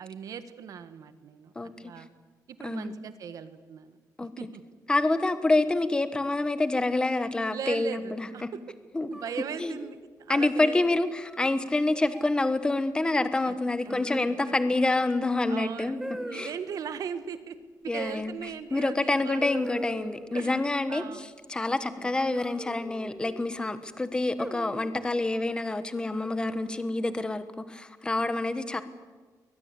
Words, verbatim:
అవి నేర్చుకున్నాననమాట నేను. ఓకే. అట్లా ఇప్పుడు ఆ! మంచిగా చేయగలుగుతున్నాను. ఓకే. కాకపోతే అప్పుడైతే మీకే ప్రమాదం అయితే జరగలే గదా! అట్లా లేదు లేదు. పేలినప్పుడు. భయమేసింది. అండ్ అలా ఇప్పటికి మీరు చూసినప్పుడు. ఆ ఇన్సిడెంట్‌ని చెప్పుకొని నవ్వుతూ ఉంటే నాకర్థమవుతుంది. అది కొంచెం ఎంత హ్మ్. ఫన్నీగా ఉందో అన్నట్టు. అవును. ఏంటి ఇలా అయింది? యాహ్! యాహ్! పేలుతున్నాయేంటి అని మీరొకటనుకుంటే చెప్పేంతవరకు. ఇంకోటయింది. నిజంగా అండి అవును. చాలా చక్కగా వివరించారండి. లైక్ మీ సంస్కృతి ఒక వంటకాలు ఏవైనా గావచ్చు, మీ అమ్మమ్మ గారి నుంచి మీ దగ్గర వరకు రావడం అనేది చ